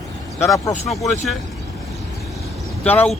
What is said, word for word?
তারা প্রশ্ন করেছে, তারা